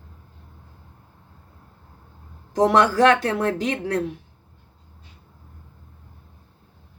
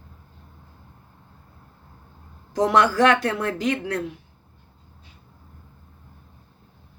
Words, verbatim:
помагатиме бідним.